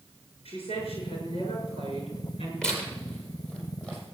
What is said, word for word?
She said she had never played and